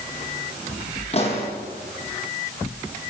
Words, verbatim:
(no speech)